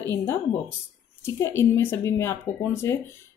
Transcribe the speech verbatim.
In the box. ठीक है, इनमें सभी में आपको कौन से